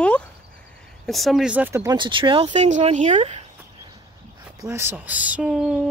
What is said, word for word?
And somebody's left a bunch of trail things on here. Bless all souls.